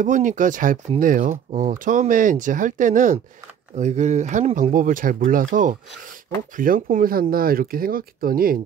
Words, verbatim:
해보니까 잘 붙네요. 어, 처음에 이제 할 때는 어, 이걸 하는 방법을 잘 몰라서 어, 불량품을 샀나 이렇게 생각했더니